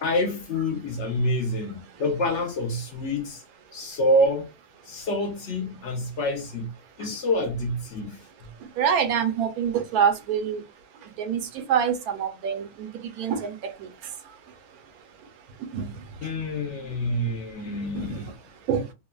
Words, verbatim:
Thai food is amazing. The balance of sweet, sour, salty, and spicy is so addictive. Right, I'm hoping the class will demystify some of the ingredients and techniques. Hmm.